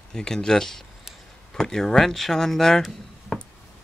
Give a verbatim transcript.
You can just put your wrench on there.